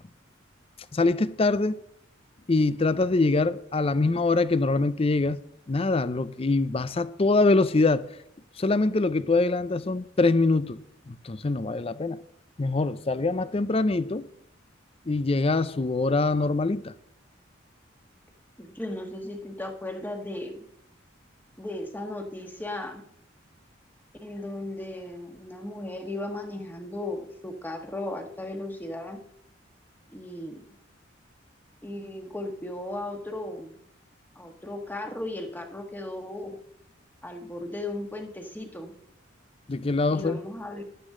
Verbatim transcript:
Saliste tarde y tratas de llegar a la misma hora que normalmente llegas, nada, lo que, y vas a toda velocidad. Solamente lo que tú adelantas son tres minutos. Entonces no vale la pena. Mejor salga más tempranito y llega a su hora normalita. Yo no sé si tú te acuerdas de, de esa noticia en donde una mujer iba manejando su carro a alta velocidad y, y golpeó a otro, a otro carro y el carro quedó al borde de un puentecito. ¿De qué lado Y fue? vamos a ver.